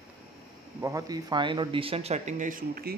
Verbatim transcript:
बहुत ही फाइन और decent setting है इस सूट की।